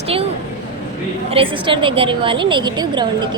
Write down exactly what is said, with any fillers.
Resistor దగ్గర ఇవ్వాలి, negative గ్రౌండ్కి.